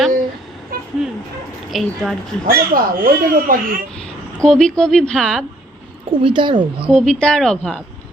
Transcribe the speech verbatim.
হুম এই তো আর কি কবি কবি ভাব কবিতার অভাব কবিতার অভাব